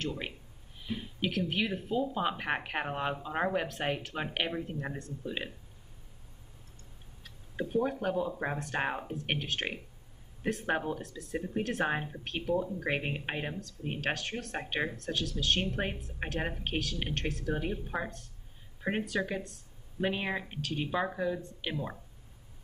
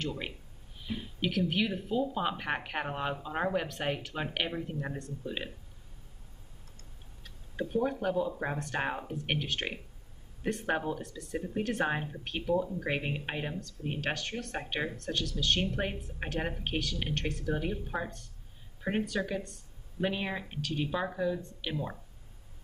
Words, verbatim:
jewelry. You can view the full Font Pack catalog on our website to learn everything that is included. The fourth level of Gravistyle is Industry. This level is specifically designed for people engraving items for the industrial sector, such as machine plates, identification and traceability of parts, printed circuits, linear and two D barcodes, and more.